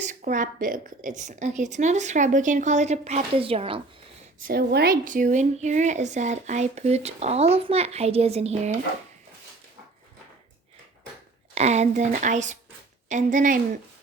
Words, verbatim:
scrapbook. It's okay, it's not a scrapbook, you can call it a practice journal. So what I do in here is that I put all of my ideas in here, and then I and then I